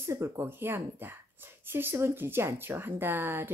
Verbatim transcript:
실습을 꼭 해야 합니다. 실습은 길지 않죠. 한 달을